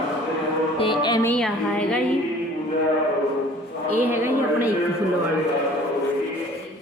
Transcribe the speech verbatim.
ਤੇ ਐਵੇਂ ਹੀ ਆਹ ਹੈਗਾ ਜੀ, ਇਹ ਹੈਗਾ ਜੀ ਆਪਣਾ ਇੱਕ ਫੁੱਲ ਵਾਲਾ।